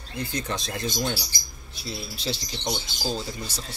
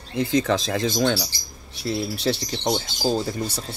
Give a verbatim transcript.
افيكاس شي حاجه زوينه، شي المشات اللي كيبقاو يحقوا داك الوسخ